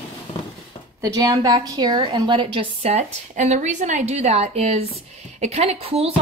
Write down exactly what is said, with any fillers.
the jam back here and let it just set. And the reason I do that is it kind of cools